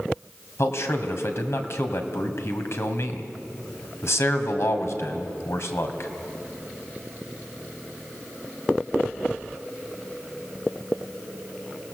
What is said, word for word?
Felt sure that if I did not kill that brute, he would kill me. The Sayer of the Law was dead. Worse luck.